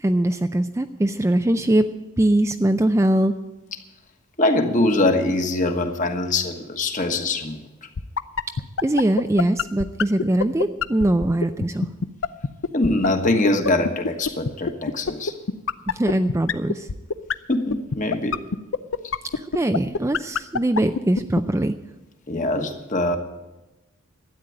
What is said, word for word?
And the second step is relationship, peace, mental health. Like those are easier when financial stress is removed. Easier, yes, but is it guaranteed? No, I don't think so. Nothing is guaranteed expected taxes. And problems. Maybe. Okay, let's debate this properly. Yes, the